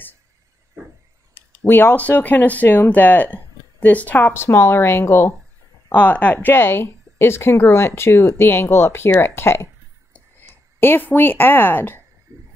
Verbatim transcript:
We also can assume that this top smaller angle uh, at J is congruent to the angle up here at K. If we add